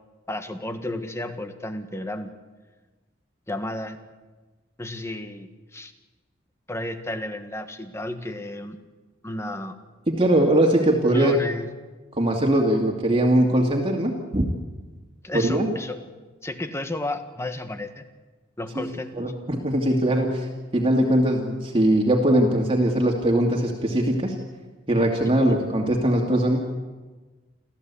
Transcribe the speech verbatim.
para soporte o lo que sea, pues están integrando llamadas. No sé si por ahí está Eleven Labs y tal, que una... Y claro, ahora sí que podría como hacerlo de lo que quería un call center, ¿no? Eso, ¿podría? Eso. Sé que todo eso va, va a desaparecer. Los call centers. Sí, claro. Final de cuentas, si ya pueden pensar y hacer las preguntas específicas y reaccionar a lo que contestan las personas,